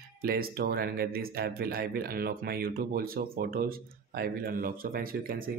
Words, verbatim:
Play Store and get this app. Will I will unlock my YouTube also photos. I will unlock. So friends, you can see